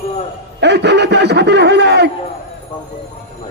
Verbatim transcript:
এই জন্য স্বাধীন হয় নাই।